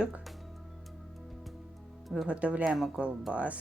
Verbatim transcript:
Виготовляємо колбаски.